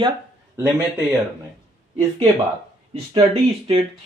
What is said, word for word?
या लेमेतेयर ने। इसके बाद स्टडी स्टेट